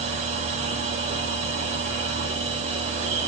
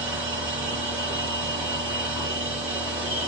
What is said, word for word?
(no speech)